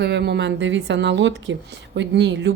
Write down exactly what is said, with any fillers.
Момент, дивіться на лодки, одні